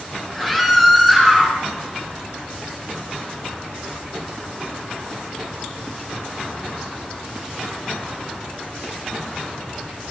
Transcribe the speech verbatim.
(no speech)